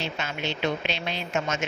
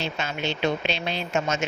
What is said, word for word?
మీ family two ప్రేమ ఎంత మధుర